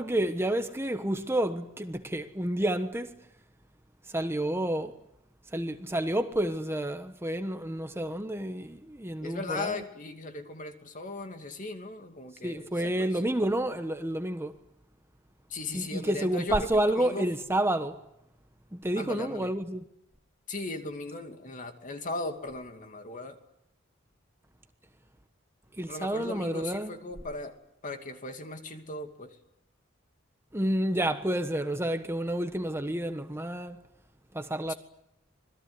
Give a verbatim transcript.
Porque ya ves que justo que, de que un día antes salió, sali, salió pues, o sea, fue no, no sé a dónde y, y Es verdad, y que salió con varias personas y así, ¿no? Como que sí, fue el domingo, ¿no? El, el domingo. Sí, sí, sí. Y, y que según pasó algo el sábado. Te dijo, ¿no? O algo así. Sí, el domingo, en la, el sábado, perdón, en la madrugada. El sábado en la madrugada. Sí fue como para, para que fuese más chill todo, pues. Mm, ya, puede ser. O sea, que una última salida normal, pasarla